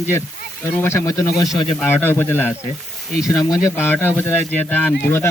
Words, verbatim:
যে জনভাষা মধ্যনগর সহ যে বারোটা উপজেলা আছে, এই সুনামগঞ্জে বারোটা উপজেলায় যে ধান বুড়ো ধান